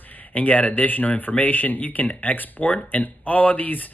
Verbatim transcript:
and get additional information. You can export, and all of these